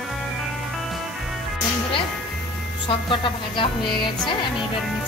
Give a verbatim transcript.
বন্ধুরা সব কটা ভাজা হয়ে গেছে, আমি এবার